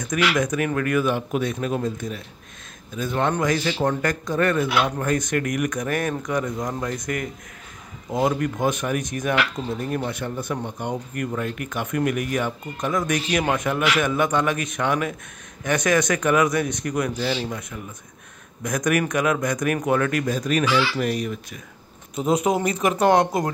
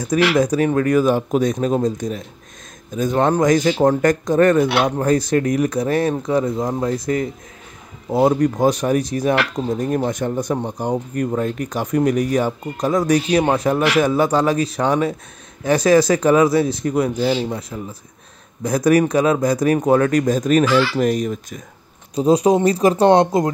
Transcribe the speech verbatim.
बेहतरीन बेहतरीन वीडियोज़ आपको देखने को मिलती रहें। रिजवान भाई से कांटेक्ट करें, रिजवान भाई से डील करें इनका। रिजवान भाई से और भी बहुत सारी चीज़ें आपको मिलेंगी माशाल्लाह से। मकाओ की वैरायटी काफ़ी मिलेगी आपको। कलर देखिए माशाल्लाह से, अल्लाह ताला की शान है। ऐसे ऐसे कलर्स हैं जिसकी कोई इंतहा नहीं माशाल्लाह से। बेहतरीन कलर, बेहतरीन क्वालिटी, बेहतरीन हेल्थ में है ये बच्चे। तो दोस्तों उम्मीद करता हूँ आपको